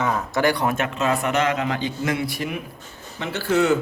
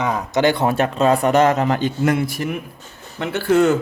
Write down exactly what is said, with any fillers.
อ่าก็ได้ของจาก Lazada กันมาอีกหนึ่งชิ้นมันก็คือ